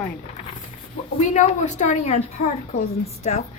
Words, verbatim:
We know we're starting on particles and stuff,